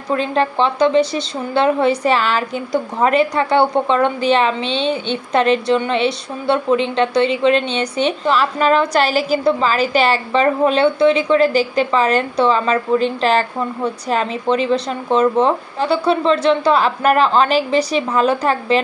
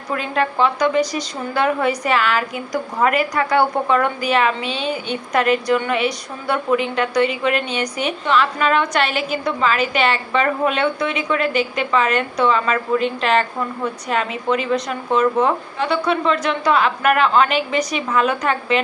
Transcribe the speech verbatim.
পুডিংটা কত বেশি সুন্দর হয়েছে। আর কিন্তু ঘরে থাকা উপকরণ দিয়ে আমি ইফতারের জন্য এই সুন্দর পুডিংটা তৈরি করে নিয়েছি। তো আপনারাও চাইলে কিন্তু বাড়িতে একবার হলেও তৈরি করে দেখতে পারেন। তো আমার পুডিংটা এখন হচ্ছে আমি পরিবেশন করব। ততক্ষণ পর্যন্ত আপনারা অনেক বেশি ভালো থাকবেন।